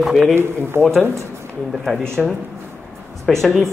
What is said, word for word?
very important in the tradition, especially